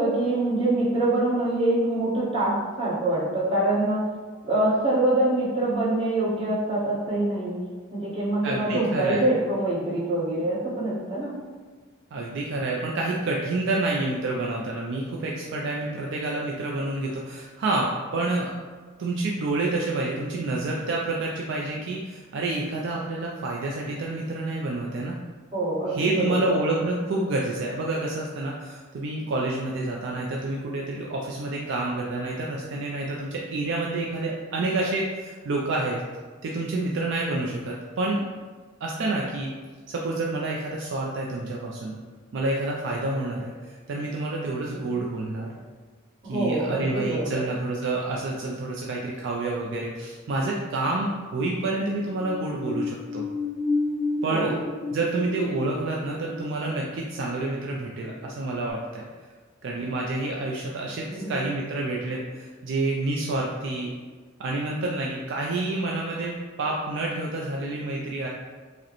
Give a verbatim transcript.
की म्हणजे मित्र बनवणं हे एक मोठं टास्क सारखं वाटतं. कारण अ, सर्वजण मित्र बनणे योग्य असतात असंही नाही. म्हणजे केव्हा केव्हा अगदी खरं धोकाही आहे. भेटतो मैत्रीत वगैरे असं पण असतं ना. अगदी खरं आहे. पण काही कठीण तर नाहीये मित्र बनवताना. मी खूप एक्सपर्ट आहे. मी प्रत्येकाला मित्र बनवून घेतो. हां, पण अ, तुमची डोळे कसे पाहिजे, तुमची नजर त्या प्रकारची पाहिजे, की अरे एखादा आपल्याला फायद्यासाठी तर मित्र नाही बनवत आहे ना. हो, अगदी हे तुम्हाला बरोबर. ओळखणं खूप गरजेचं आहे. बघा कसं असतं ना, तुम्ही कॉलेजमध्ये जाता, नाहीतर तुम्ही कुठेतरी ऑफिसमध्ये काम करता, नाहीतर रस्त्याने, नाहीतर तुमच्या एरियामध्ये एखादे अनेक असे लोकं आहेत, ते तुमचे मित्र नाही बनू शकत. पण असतं ना, की सपोज जर मला एखादा स्वार्थ आहे तुमच्यापासून, मला एखादा फायदा होणार आहे, तर मी तुम्हाला तेवढंच गोड बोलणार, हो, की "अरे अगदी भाई, चल बरोबर. ना थोडंसं असं चल, थोडंसं काहीतरी खाऊया वगैरे." माझं काम होईपर्यंत मी तुम्हाला गोड बोलू शकतो. हो. पण जर तुम्ही ते ओळखलात ना, तर तुम्हाला नक्कीच चांगले मित्र भेटेल, असं मला वाटतंय. कारण की माझ्याही आयुष्यात असेच काही मित्र भेटलेत, जे निस्वार्थी आणि म्हणतात ना, की काहीही मनामध्ये पाप न ठेवता झालेली मैत्री आहे.